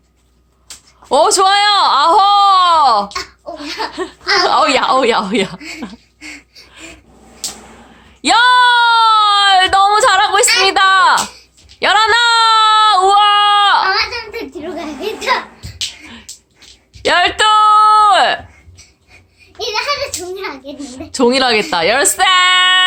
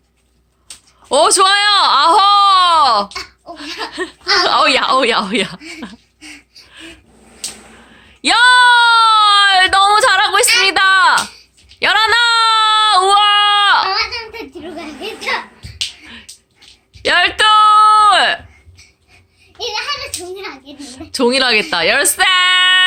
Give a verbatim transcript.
오, 좋아요. 아호. 어우야, 어우야, 어우야. 열! 너무 잘하고 있습니다. 열하나! 우와! 엄마 좀 더 뒤로 가야겠다. 열둘! 이거 하루 종일 하겠는데. 종일 하겠다. 열셋!